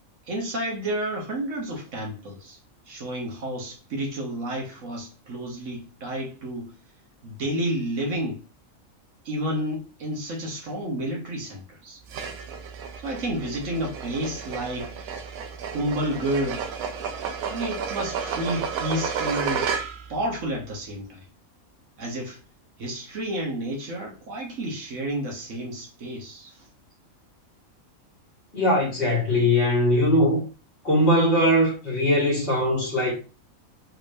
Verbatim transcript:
Inside, there are hundreds of temples, showing how spiritual life was closely tied to daily living, even in such a strong military centers. So I think visiting a place like Kumbhalgarh, I mean, it must feel peaceful and powerful at the same time, as if history and nature are quietly sharing the same space. Yeah, exactly. And you know, Kumbhalgarh really sounds like